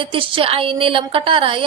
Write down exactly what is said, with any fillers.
नीतीशचे आई Neelam Katara